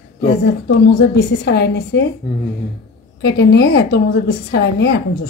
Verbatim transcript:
পেঁয়াজের তরমুজের বিচি ছাড়াই নিয়েছি কেটে নিয়ে তরমুজের বিচি ছাড়াই নিয়ে এখন জুস